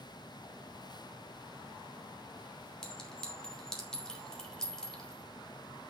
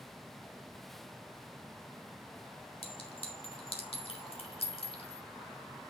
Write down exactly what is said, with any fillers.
(no speech)